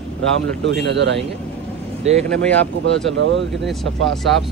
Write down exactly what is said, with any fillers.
राम लड्डू ही नज़र आएंगे। देखने में ही आपको पता चल रहा होगा कितनी सफा साफ